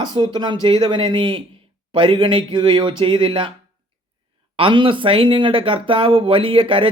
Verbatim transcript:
ആസൂത്രണം ചെയ്തവനെ നീ പരിഗണിക്കുകയോ ചെയ്തില്ല. അന്ന് സൈന്യങ്ങളുടെ കർത്താവ് വലിയ കര